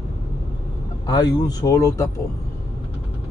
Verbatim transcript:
hay un solo tapón.